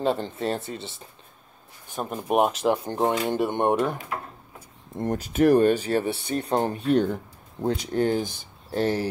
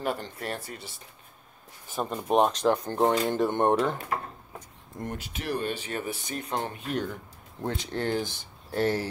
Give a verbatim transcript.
Nothing fancy, just something to block stuff from going into the motor. And what you do is you have this seafoam here, which is a